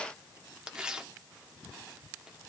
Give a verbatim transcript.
(no speech)